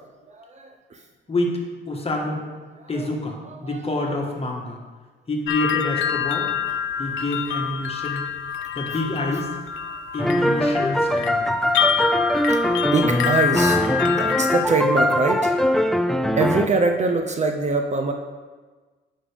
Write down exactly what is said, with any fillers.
With Osamu Tezuka, the god of manga. He created Astro Boy. He gave animation the big eyes in the initial style. Big eyes. That's the trademark, right? Every character looks like they are perma